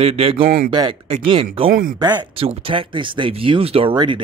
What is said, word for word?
They're going back, again, going back to tactics they've used already.